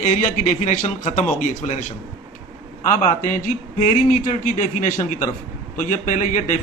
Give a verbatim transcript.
Area की definition खत्म होगी, एक्सप्लेनेशन। अब आते हैं जी पेरीमीटर की डेफिनेशन की तरफ। तो ये पहले ये